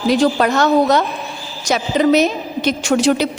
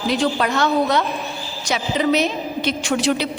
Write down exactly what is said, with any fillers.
आपने जो पढ़ा होगा चैप्टर में कि छोटे छोटे